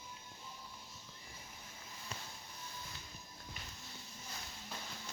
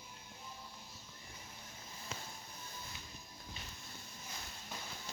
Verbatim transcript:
(no speech)